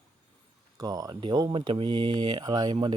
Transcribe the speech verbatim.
ก็เดี๋ยวมันจะมีอะไรมา